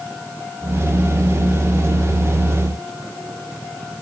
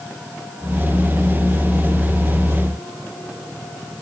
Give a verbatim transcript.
(no speech)